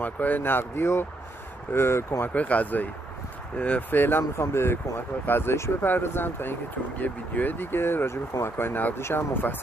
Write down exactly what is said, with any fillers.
کمک‌های نقدی و کمک‌های غذایی. فعلا میخوام به کمک‌های غذاییش بپردازم تا اینکه تو یه ویدیو دیگه راجع به کمک‌های نقدیش هم مفصل